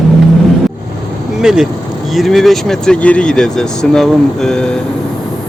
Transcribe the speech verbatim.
Melih, yirmi beş metre geri gideceğiz. Sınavın e,